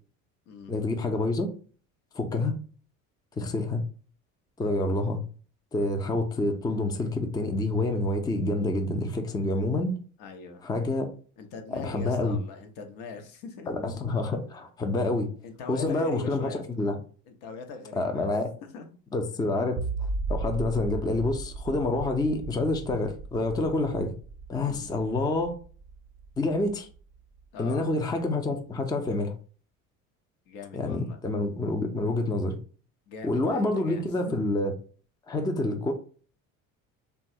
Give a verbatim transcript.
انك تجيب حاجه بايظه، تفكها، تغسلها، تغير لها، تحاول ت- تلضم سلك بالتاني. دي هوايه من هواياتي الجامده جدا، الفيكسنج عموما. ايوه. حاجه انت دماغ يا بحبها اسطى، قوي. والله انت دماغ. بحبها قوي. انت خصوصا هواياتك بقى لو غريبة مشكله ما حدش شوية. عارف يحلها. انت هواياتك غريبة. انا بس عارف، لو حد مثلا جاب لي قال لي بص خد المروحه دي مش عايز اشتغل، غيرت لها كل حاجه، بس الله، دي لعبتي. ان انا اه. اخد الحاجه ما حدش عارف ما حدش عارف يعملها. جامد يعني والله. ده من من وجهه من وجهة نظري. جامد، لا والواحد انت برضو ليه كده جامد. في ال- حته الكوره.